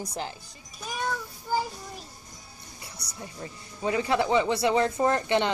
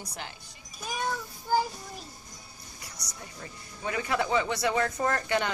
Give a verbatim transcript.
say? Kill slavery. Kill slavery. What do we call that? What was that word for it? Gonna